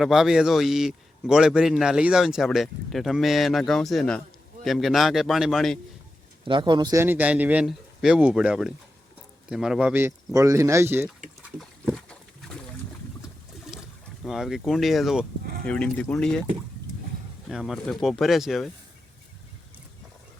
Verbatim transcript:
ભાભીએ જો એ ગોળે ભરીને ના લઈ જાવ છે આપણે ઠમે એના ગામ છે ને કેમ કે ના કંઈ પાણી પાણી રાખવાનું છે નહીં ત્યાં વેન વેવવું પડે આપણે તે મારા ભાભી ગોળ લઈને આવી છે આવી કુંડી છે જુઓ એવડીમથી કુંડી છે અમારે તો પોપ ભરે છે હવે